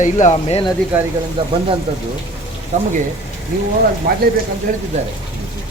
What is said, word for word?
ಇಲ್ಲ ಮೇಲಧಿಕಾರಿಗಳಿಂದ ಬಂದಂಥದ್ದು ತಮಗೆ ನೀವು ಮಾಡಲೇಬೇಕಂತ ಹೇಳ್ತಿದ್ದಾರೆ.